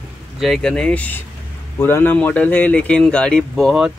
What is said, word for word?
जय गणेश। पुराना मॉडल है लेकिन गाड़ी बहुत